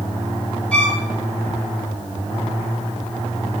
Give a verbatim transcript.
(no speech)